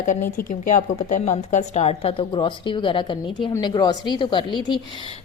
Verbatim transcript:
करनी थी क्योंकि आपको पता है मंथ का स्टार्ट था तो ग्रॉसरी वगैरह करनी थी। हमने ग्रॉसरी तो कर ली थी